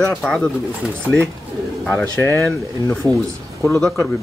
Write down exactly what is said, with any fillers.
ضعف عدد الأصوص. ليه؟ علشان النفوذ. كل ذكر بيبقى